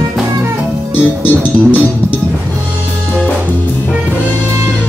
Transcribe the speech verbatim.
(no speech)